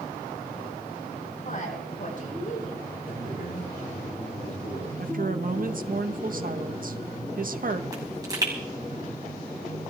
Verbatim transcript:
After a moment's mournful silence, his heart